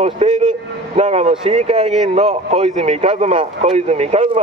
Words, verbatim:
している長野市議会議員の小泉一馬、小泉一馬